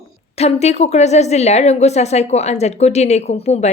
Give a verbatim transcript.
थामथि क'क्राझार जिल्ला रोंग'सा सायख' आनजादखौ दिनै खुंफुंबाय।